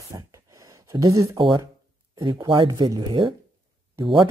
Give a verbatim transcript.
percent. So this is our required value here. The what